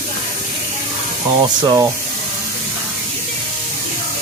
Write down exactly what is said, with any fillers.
Also,